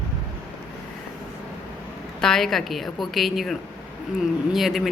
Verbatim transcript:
താഴെ കാക്കി അപ്പോൾ കഴിഞ്ഞിക്കണം ഇനി ഏത്